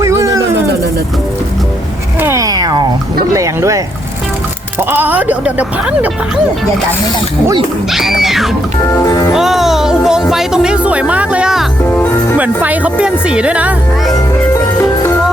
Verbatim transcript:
แอวรถแรงด้วยอ๋อเดี๋ยวเดี๋ยวเดี๋ยวพังเดี๋ยวพังอย่าจัดไม่ได้อุ้ยโอ้อุโมงค์ไฟตรงนี้สวยมากเลยอ่ะเหมือนไฟเขาเปลี่ยนสีด้วยนะ